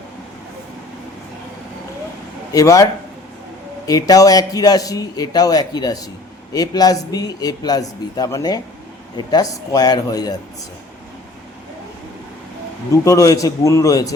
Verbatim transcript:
এবার এটাও একই রাশি, এটাও একই রাশি, এ plus B A plus B, তার মানে এটা স্কোয়ার হয়ে যাচ্ছে, দুটো রয়েছে, গুণ রয়েছে।